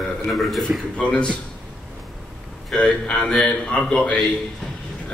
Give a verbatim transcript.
a number of different components. Okay, and then I've got a